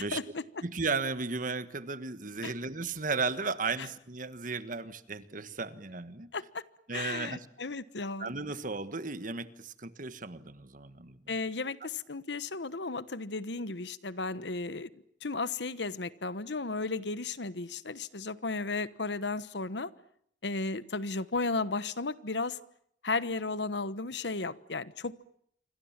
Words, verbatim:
Çünkü yani bir gün Amerika'da bir zehirlenirsin herhâlde ve aynı simya zehirlenmiş. Enteresan yani. Eee, Evet ya. sende nasıl oldu? İyi, yemekte sıkıntı yaşamadın o zaman Eee, anladığım yemekte kadarıyla. sıkıntı yaşamadım ama tabii dediğin gibi, işte, ben, eee, tüm Asya'yı gezmekti amacım ama öyle gelişmedi işler. İşte, Japonya ve Kore'den sonra, eee, tabii Japonya'dan başlamak biraz her yere olan algımı şey yaptı, yani çok